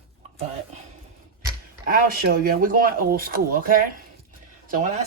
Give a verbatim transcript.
But I'll show you. And we're going old school, okay? So when I